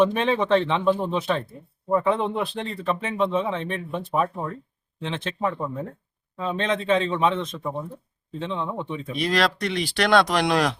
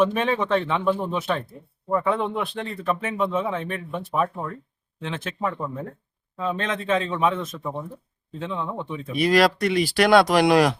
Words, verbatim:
ಬಂದ್ಮೇಲೆ ಗೊತ್ತಾಗಿದೆ. ನಾನು ಬಂದು ಒಂದು ವರ್ಷ ಆಯಿತು. ಕಳೆದ ಒಂದು ವರ್ಷದಲ್ಲಿ ಇದು ಕಂಪ್ಲೇಂಟ್ ಬಂದಾಗ ನಾನು ಇಮಿಡಿಯೇಟ್ ಬಂದು ಸ್ಪಾಟ್ ನೋಡಿ ಇದನ್ನು ಚೆಕ್ ಮಾಡ್ಕೊಂಡ್ಮೇಲೆ ಮೇಲಧಿಕಾರಿಗಳು ಮಾರ್ಗದರ್ಶನ ತಗೊಂಡು ಇದನ್ನು ನಾನು ಒತ್ತುವರಿ. ಈ ವ್ಯಾಪ್ತಿಯಲ್ಲಿ ಇಷ್ಟೇನಾ ಅಥವಾ ಇನ್ನು